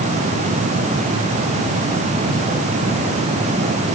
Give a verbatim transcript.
(no speech)